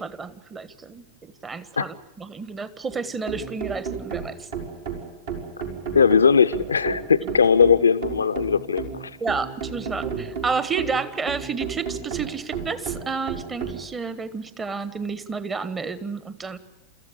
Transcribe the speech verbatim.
mal dran. Vielleicht äh, bin ich da eines Tages noch irgendwie eine professionelle Springreiterin, wer weiß. Ja, wieso nicht? Kann man dann auf jeden Fall mal einen Angriff nehmen. Ja, total. Aber vielen Dank äh, für die Tipps bezüglich Fitness. Äh, ich denke, ich äh, werde mich da demnächst mal wieder anmelden und dann